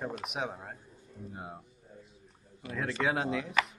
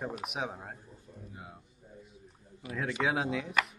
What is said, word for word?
With a seven, right? No. Want to hit again on these?